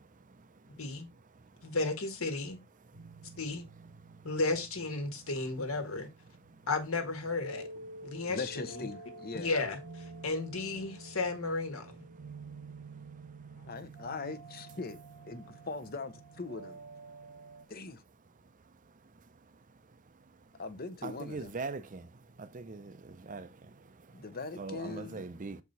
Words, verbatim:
B, Vatican City. C, Liechtenstein, whatever. I've never heard of that. Liechtenstein. Yeah. Yeah. And D, San Marino. All right, all right, shit. It falls down to two of them. Damn. I've been to I one think it's them. Vatican. I think it's Vatican. The Vatican. So I'm gonna say B.